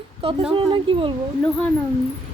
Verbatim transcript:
কথা শোনো না, কি বলবো? লোহানন্দী।